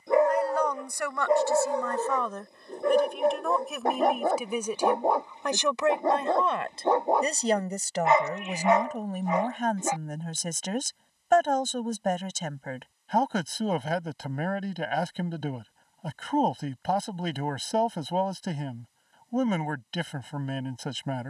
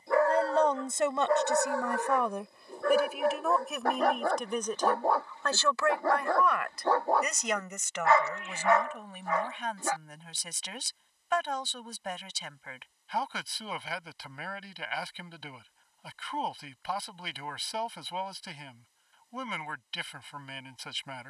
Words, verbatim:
I long so much to see my father, that if you do not give me leave to visit him, I shall break my heart." His youngest daughter was not only more handsome than her sisters, but also was better tempered. How could Sue have had the temerity to ask him to do it? A cruelty possibly to herself as well as to him. Women were different from men in such matters.